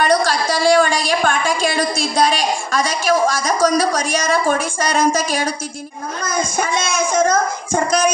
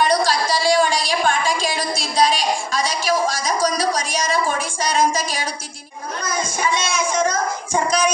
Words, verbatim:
ಕತ್ತಲೆ ಒಳಗೆ ಪಾಠ ಕೇಳುತ್ತಿದ್ದಾರೆ, ಅದಕ್ಕೆ ಅದಕ್ಕೊಂದು ಪರಿಹಾರ ಕೊಡಿ ಸರ್ ಅಂತ ಕೇಳುತ್ತಿದ್ದೀನಿ. ನಮ್ಮ ಶಾಲೆಯ ಹೆಸರು ಸರ್ಕಾರಿ